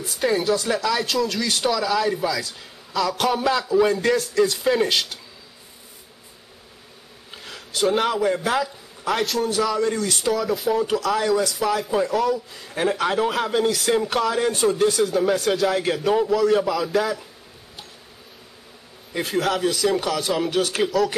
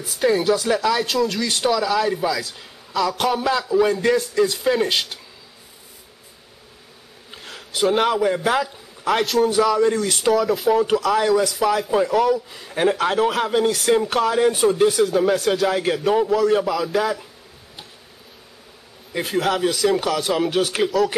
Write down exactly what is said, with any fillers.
thing. Just let iTunes restore the iDevice. I'll come back when this is finished. So now we're back. iTunes already restored the phone to i O S five point oh, and I don't have any SIM card in, so this is the message I get. Don't worry about that if you have your SIM card. So I'm just click OK.